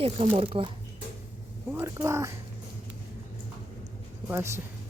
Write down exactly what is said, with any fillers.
Яка морква? Морква. Ваша.